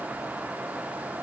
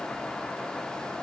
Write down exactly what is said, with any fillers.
(no speech)